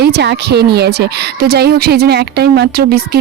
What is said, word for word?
চা খেয়ে নিয়েছে। তো যাই হোক, সেই জন্য একটাই মাত্র বিস্কিট